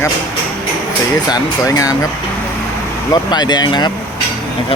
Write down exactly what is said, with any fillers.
ครับสีสันสวยงามครับรถป้ายแดงนะครับนะครับ